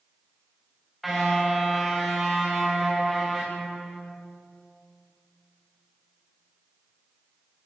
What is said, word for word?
(no speech)